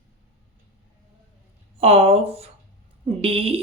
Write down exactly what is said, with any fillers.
of D